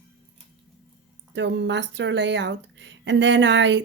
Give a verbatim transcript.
the master layout, and then I